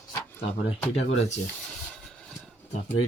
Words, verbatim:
তারপরে এটা করেছে, তারপরে